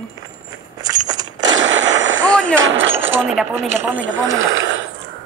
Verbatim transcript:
oh no, പോകുന്നില്ല പോകുന്നില്ല പോകുന്നില്ല പോകുന്നില്ല